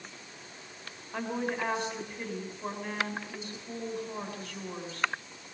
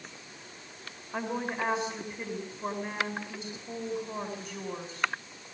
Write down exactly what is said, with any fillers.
I'm going to ask your pity for a man whose whole heart is yours.